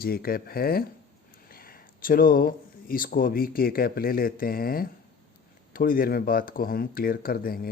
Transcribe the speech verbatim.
जे cap है। चलो इसको अभी के कैप ले लेते हैं, थोड़ी देर में बात को हम क्लियर कर देंगे।